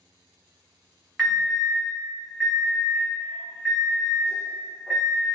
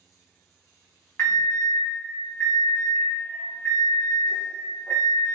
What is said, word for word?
(no speech)